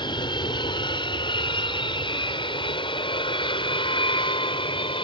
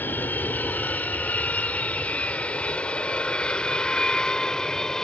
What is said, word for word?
(no speech)